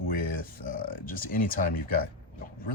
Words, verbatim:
with uh, just anytime you've got you know,